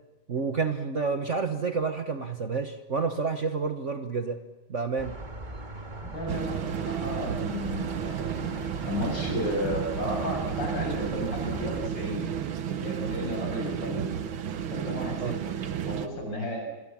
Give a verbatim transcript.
وكان ده مش عارف ازاي كمان الحكم ما حسبهاش، وانا بصراحه شايفها برضو ضربه جزاء بامان. الماتش اه بتاع عليه تسعين ستين كده، الراجل كان سماها